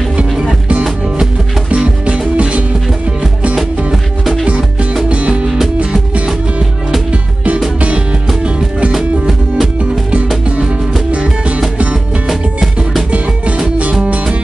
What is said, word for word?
(no speech)